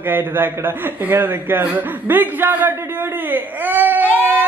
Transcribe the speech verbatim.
കയറ്റത് ആക്കട ഇങ്ങനെ നിൽക്കാറ്. Big shout out to ഡ്യൂഡി.